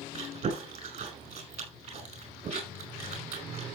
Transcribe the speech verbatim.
(no speech)